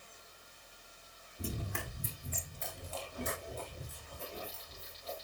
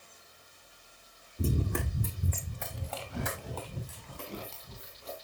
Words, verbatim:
(no speech)